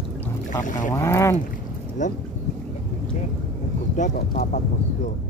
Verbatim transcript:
Mantap kawan. Lem. Oke, udah kok papat bosku.